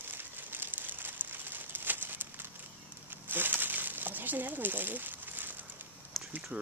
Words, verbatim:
Oh, there's another one, baby. Two